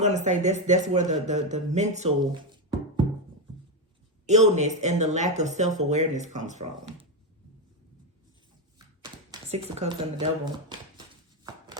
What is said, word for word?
I'm going to say that's, that's where the, the, the mental illness and the lack of self-awareness comes from. Six of Cups and the Devil.